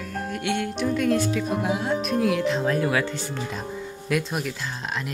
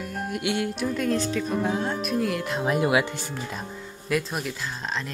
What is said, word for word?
이 쫑댕이 스피커가 튜닝이 다 완료가 됐습니다. 네트워크가 다 안에